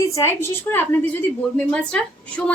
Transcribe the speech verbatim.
চাই বিশেষ করে আপনাদের যদি বোর্ড মেম্বার্সরা সময়